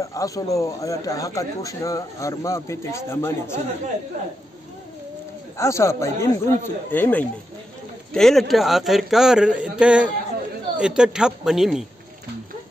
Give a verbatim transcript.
Asolo ayata hakatusna arma petex damane sine. Asa paidim gunt emaine. Telete akhirkar ite ite thap manimi.